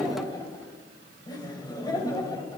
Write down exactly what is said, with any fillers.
(no speech)